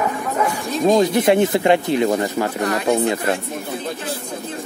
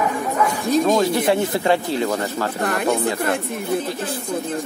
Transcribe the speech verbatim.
Ну, здесь они сократили, вон, я смотрю, а, на полметра.